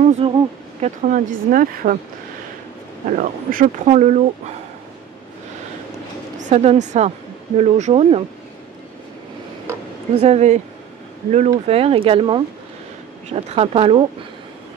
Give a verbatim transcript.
onze euros quatre-vingt-dix-neuf. Alors je prends le lot, ça donne ça, le lot jaune. Vous avez le lot vert également. J'attrape un lot.